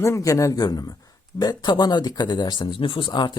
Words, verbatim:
genel görünümü ve tabana dikkat ederseniz nüfus artı